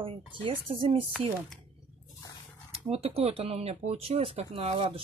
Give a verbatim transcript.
Тесто замесила. Вот такое вот оно у меня получилось, как на оладушке.